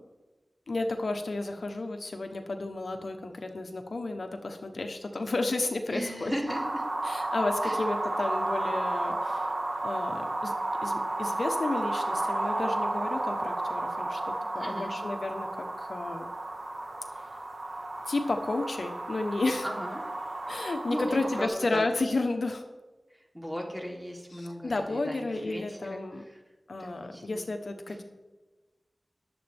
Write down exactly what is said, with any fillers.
Нет такого, что я захожу, вот сегодня подумала о той конкретной знакомой, надо посмотреть, что там в её жизни происходит. А вот с какими-то там более, а, из из известными личностями, но я даже не говорю там про актёров или что-то такое, а Мгм. больше, наверно, как, а типа коучей, но не Ага. не Ну, которые либо тебе просто втирают так ерунду. блогеры есть много Да, где, да, блогеры или инфлюенсеры там, а, тоже очень если это т каки